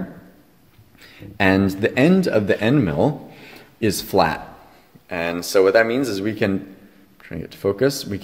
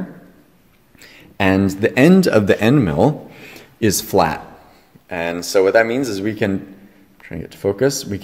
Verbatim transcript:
And the end of the end mill is flat. And so what that means is we can, try to get to focus, we